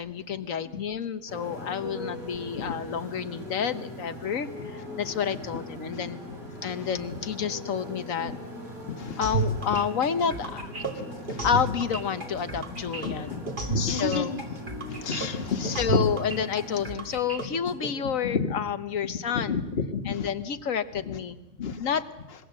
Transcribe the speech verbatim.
you can guide him, so I will not be uh, longer needed if ever. That's what I told him. And then and then he just told me that uh, uh why not I'll be the one to adopt Julian. So so and then I told him, so he will be your um your son. And then he corrected me, not